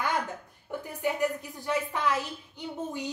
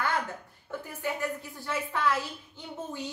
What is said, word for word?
eu tenho certeza que isso já está aí imbuído